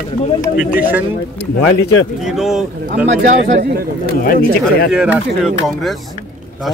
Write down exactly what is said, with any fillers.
petition तीनों राष्ट्रीय कांग्रेस